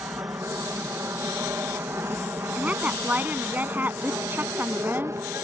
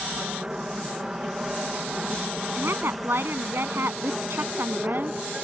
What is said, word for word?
And have that glider and the red hat loop trucks on the road.